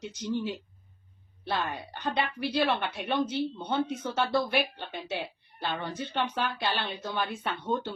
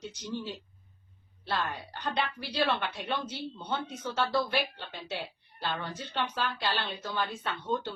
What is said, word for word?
chỉ mình là hạt đặc video lòng cả thấy lòng gì mà hòn tí số ta đâu vét là bền tệ là rồi giết cam sang cái lăng lấy tôi mà đi sang hốt